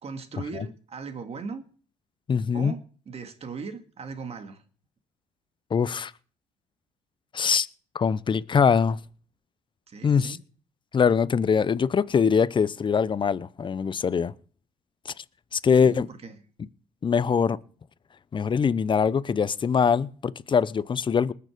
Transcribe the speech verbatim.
¿construir Ajá. algo bueno Ujú. o destruir algo malo? Uf, complicado. Sí, Mm, sí. Claro, no tendría. Yo creo que diría que destruir algo malo. A mí me gustaría. Es ¿Y eso que por qué? mejor, mejor eliminar algo que ya esté mal, porque claro, si yo construyo algo